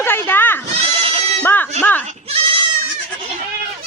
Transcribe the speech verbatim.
Kayda. Ba, ba.